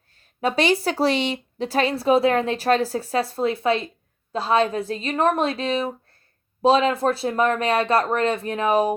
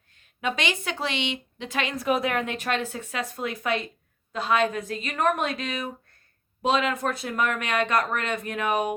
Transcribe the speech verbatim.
Now, basically, the Titans go there and they try to successfully fight the Hive as you normally do, but unfortunately, Mother May I got rid of, you know,